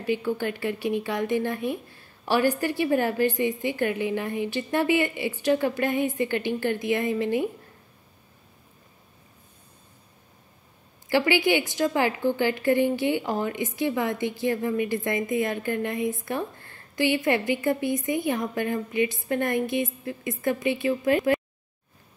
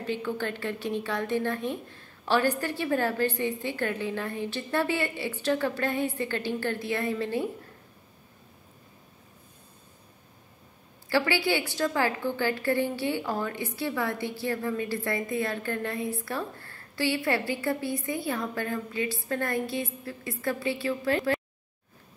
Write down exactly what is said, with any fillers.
Fabric को cut करके निकाल देना है और अस्तर के बराबर से इसे कर लेना है। जितना भी एक्स्ट्रा कपड़ा है इसे कटिंग कर दिया है मैंने। कपड़े के एक्स्ट्रा पार्ट को कट करेंगे और इसके बाद देखिए अब हमें डिज़ाइन तैयार करना है इसका। तो ये फैब्रिक का पीस है, यहाँ पर हम प्लेट्स बनाएंगे इस, इस कपड़े के ऊपर।